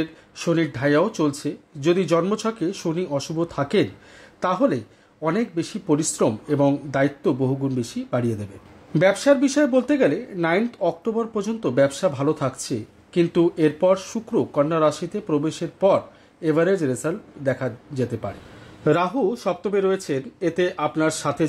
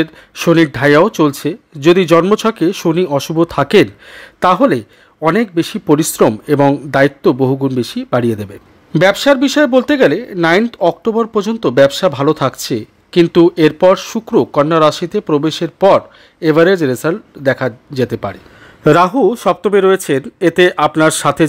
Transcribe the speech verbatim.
শনির ঢাইয়াও চলছে। যদি জন্মছকে শনি অশুভ থাকেন তাহলে অনেক বেশি পরিশ্রম এবং দায়িত্ব বহুগুণ বেশি বাড়িয়ে দেবে। ব্যবসার বিষয়ে বলতে গেলে নাইন্থ অক্টোবর পর্যন্ত ব্যবসা ভালো থাকছে, কিন্তু এরপর শুক্র কন্যা রাশিতে প্রবেশের পর এভারেজ রেজাল্ট দেখা যেতে পারে। রাহু সপ্তমে রয়েছেন, এতে আপনার সাথে